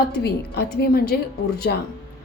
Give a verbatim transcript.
अत्वी, अत्वी म्हणजे ऊर्जा.